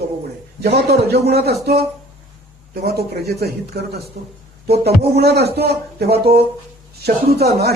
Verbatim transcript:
तमोगुण आहे. जेव्हा तो रजोगुणात असतो तेव्हा तो प्रजेचं हित करत असतो. तो तमोगुणात असतो तेव्हा तो शत्रूचा नाश